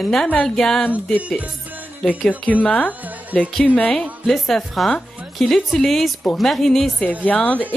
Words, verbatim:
Un amalgame d'épices, le curcuma, le cumin, le safran, qu'il utilise pour mariner ses viandes